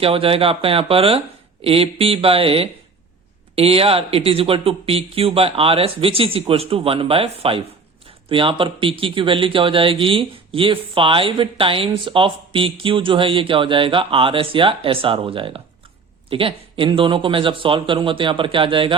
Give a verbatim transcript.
क्या हो जाएगा आपका यहाँ पर A P bye A R it is equal to P Q by R S which is equal to one by five. तो यहां पर पी क्यू की वैल्यू क्या हो जाएगी, ये five times of P Q जो है ये क्या हो जाएगा आर एस या एस आर हो जाएगा। ठीक है, इन दोनों को मैं जब सॉल्व करूंगा तो यहां पर क्या आ जाएगा